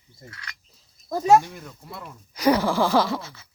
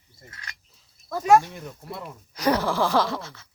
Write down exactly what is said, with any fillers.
కుమారం